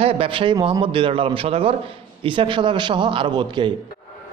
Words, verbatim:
ব্যবসায়ী মোহাম্মদ দিদারুল আলম সওদাগর, ইসাক সওদাগর সহ আরও বহুত কে।